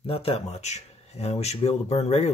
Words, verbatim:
Not that much. And we should be able to burn regularly.